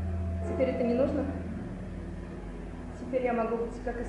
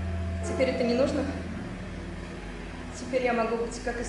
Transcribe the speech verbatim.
Теперь это не нужно. Теперь я могу быть как и